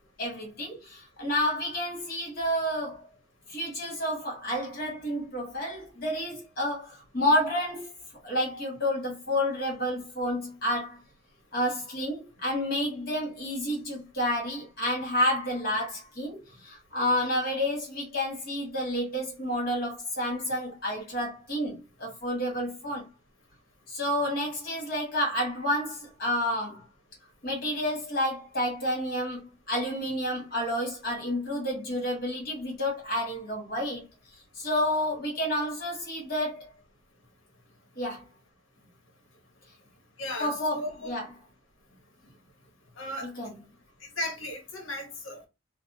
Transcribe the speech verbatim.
everything. Now we can see the features of ultra thin profile. There is a modern f- like you told, the foldable phones are uh, slim and make them easy to carry and have the large screen. Uh, nowadays we can see the latest model of Samsung ultra thin affordable phone. So next is like a advanced uh, materials like titanium, aluminum alloys are improve the durability without adding a weight. So we can also see that, yeah, Yeah, perform, so yeah, uh, you can. exactly, it's a nice.